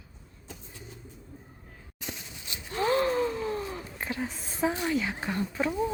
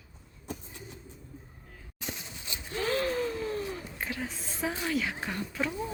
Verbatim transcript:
Краса яка!